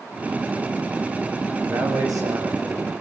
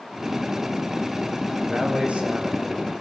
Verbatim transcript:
That way sound.